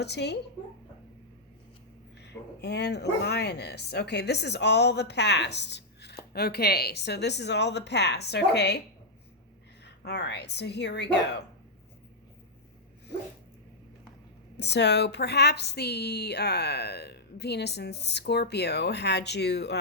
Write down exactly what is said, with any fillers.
and lioness. Okay, this is all the past. Okay, so this is all the past, okay? All right, so here we go. So perhaps the uh, Venus and Scorpio had you... Uh,